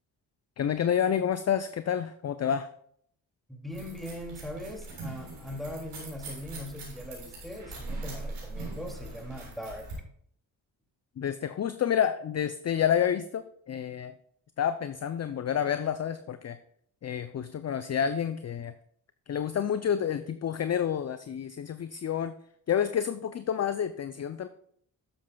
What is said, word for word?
¿Qué onda, qué onda, Giovanni? ¿Cómo estás? ¿Qué tal? ¿Cómo te va? Bien, bien, ¿sabes? Ah, andaba viendo una serie, no sé si ya la viste, si no te la recomiendo, se llama Dark. Desde justo, mira, desde ya la había visto. eh, estaba pensando en volver a verla, ¿sabes? Porque eh, justo conocí a alguien que, que le gusta mucho el tipo género, así, ciencia ficción. Ya ves que es un poquito más de tensión, tam-